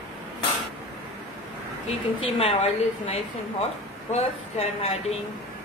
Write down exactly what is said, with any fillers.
You can see my oil is nice and hot. First I am adding